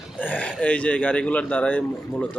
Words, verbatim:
এই যে গাড়িগুলোর দ্বারাই মূলত